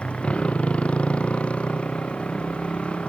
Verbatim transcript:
(no speech)